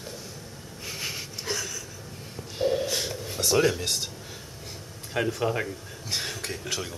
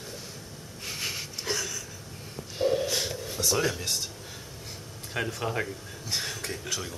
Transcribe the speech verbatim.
Was soll der Mist? Keine Frage. Okay, Entschuldigung.